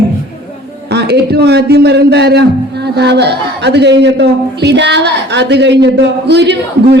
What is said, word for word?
ആ ഏറ്റവും ആദ്യം വരുന്നത് ആരാ? അത് കഴിഞ്ഞിട്ടോ പിതാവ്, അത് കഴിഞ്ഞിട്ടോ ഗുരു. ഗുരു